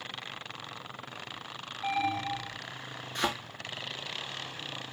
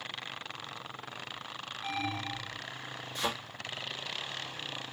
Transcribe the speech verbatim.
(no speech)